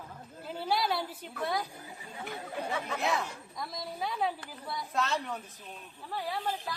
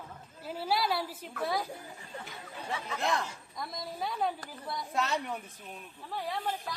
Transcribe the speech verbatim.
மெனினா நந்துச்சு இப்ப மெனினா நந்துது இப்ப சாமி வந்துச்சு அம்மா ஏன்